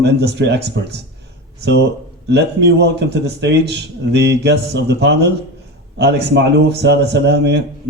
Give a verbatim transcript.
industry experts. So let me welcome to the stage the guests of the panel, Alex Ma'louf, Salah Salami,